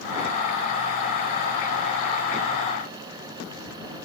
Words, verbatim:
(no speech)